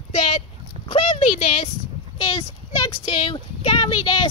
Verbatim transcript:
that cleanliness is next to godliness.